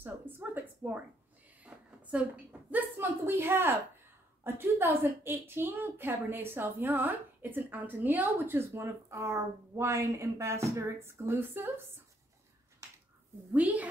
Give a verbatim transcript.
So it's worth exploring. So this month we have a two thousand eighteen Cabernet Sauvignon. It's an Antonil, which is one of our Wine Ambassador exclusives. We